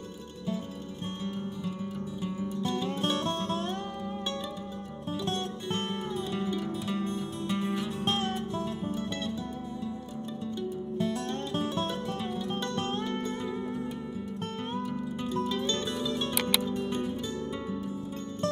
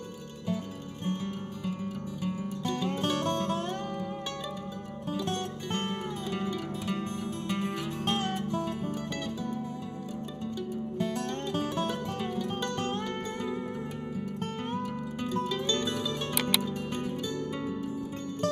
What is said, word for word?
(no speech)